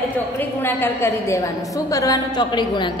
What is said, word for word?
ચોકડી ગુણાકાર કરી દેવાનું. શું કરવાનું? ચોકડી ગુણાકાર.